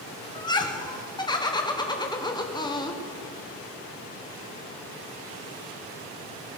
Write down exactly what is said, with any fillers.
(no speech)